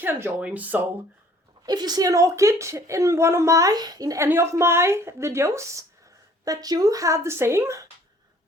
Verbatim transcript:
can join. So if you see an orchid in one of my, in any of my videos, that you have the same,